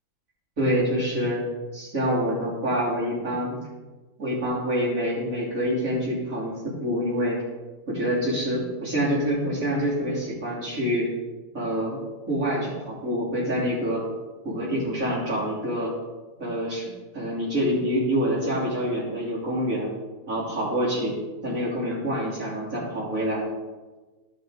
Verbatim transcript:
对，就是像我的话，我一般我一般会每每隔一天去跑一次步，因为我觉得就是我现在就特我现在就特别喜欢去呃户外去跑步，我会在那个谷歌地图上找一个呃是呃离这里离离我的家比较远的一个公园，然后跑过去，在那个公园逛一下，然后再跑回来。